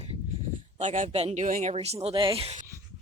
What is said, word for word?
like I've been doing every single day.